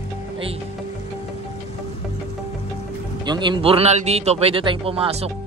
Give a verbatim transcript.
Ay. Yung imburnal dito, pwede tayong pumasok.